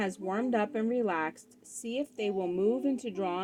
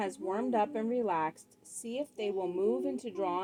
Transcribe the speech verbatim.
has warmed up and relaxed, see if they will move into drawing